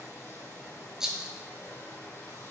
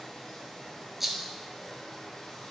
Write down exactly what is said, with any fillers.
(no speech)